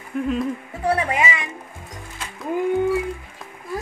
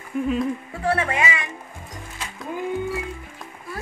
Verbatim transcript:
Totoo na ba yan? Uy!